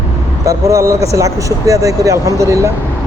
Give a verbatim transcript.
তারপরে আল্লাহর কাছে লাখো শুকরিয়া আদায় করি, আলহামদুলিল্লাহ